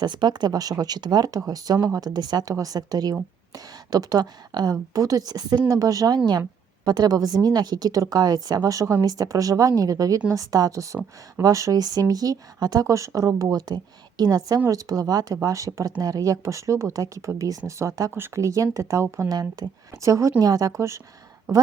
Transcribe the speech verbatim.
та аспекти вашого четвертого, сьомого та десятого секторів. Тобто будуть сильне бажання, потреба в змінах, які торкаються вашого місця проживання, відповідно статусу, вашої сім'ї, а також роботи. І на це можуть впливати ваші партнери, як по шлюбу, так і по бізнесу, а також клієнти та опоненти. Цього дня також